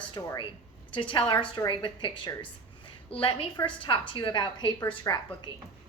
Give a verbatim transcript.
story, to tell our story with pictures. Let me first talk to you about paper scrapbooking.